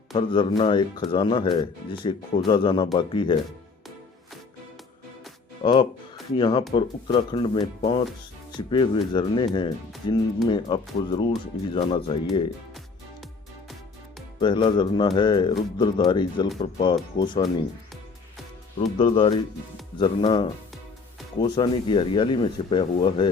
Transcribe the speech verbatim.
हर झरना एक खजाना है जिसे खोजा जाना बाकी है। आप यहाँ पर उत्तराखंड में पांच छिपे हुए झरने हैं जिनमें आपको ज़रूर ही जाना चाहिए। पहला झरना है रुद्रधारी जलप्रपात कौसानी। रुद्रधारी झरना कौसानी की हरियाली में छिपा हुआ है।